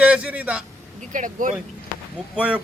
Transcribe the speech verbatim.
ముప్పై